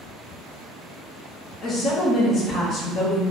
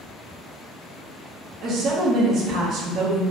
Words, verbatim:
Several minutes passed without we